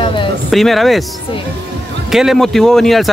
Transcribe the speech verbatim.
Vez. ¿Primera vez? Sí. ¿Qué le motivó a venir al